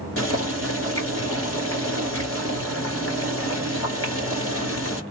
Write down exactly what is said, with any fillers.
(no speech)